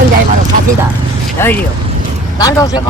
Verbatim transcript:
જાય મારો સાથીદાર જોઈ લ્યો ગાંડો છે પણ